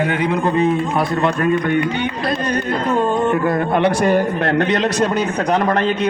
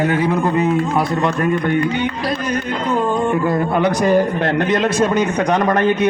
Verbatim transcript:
रीमन को भी आशीर्वाद देंगे भाई। एक अलग से बहन ने भी अलग से अपनी एक पहचान बनाई है कि